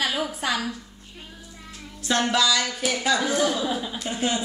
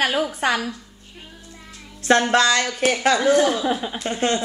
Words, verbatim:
นะลูกซันซันบายโอเคค่ะลูก